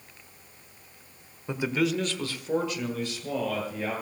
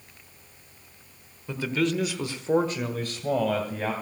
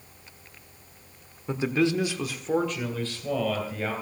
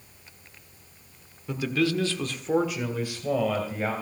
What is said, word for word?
But the business was fortunately small at the outset.